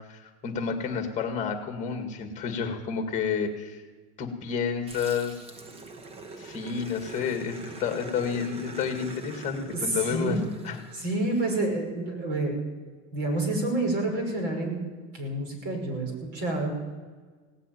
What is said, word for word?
un tema que no es para nada común, siento yo, como que tú piensas, sí, no sé, es- está, está bien, está bien interesante, cuéntame más. Sí, sí, pues eh, eh, digamos, eso me hizo reflexionar en qué música yo he escuchado